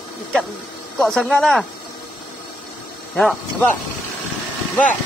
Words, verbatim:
Ikan kok sangat lah. Ya, coba. Coba.